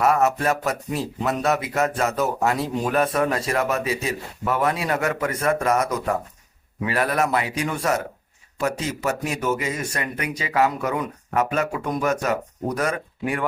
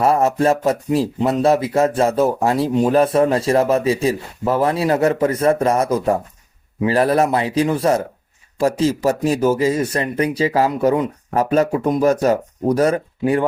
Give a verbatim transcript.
हा आपल्या पत्नी मंदा विकास जाधव आणि मुलासह नशिराबाद येथील भवानीनगर परिसरात राहत होता. मिळालेल्या माहितीनुसार पती पत्नी दोघेही सेंटरिंगचे काम करून आपल्या कुटुंबाचा उदरनिर्वाह